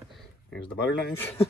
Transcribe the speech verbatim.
Here's the butter knife.